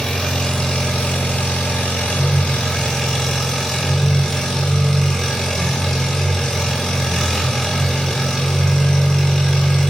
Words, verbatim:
(no speech)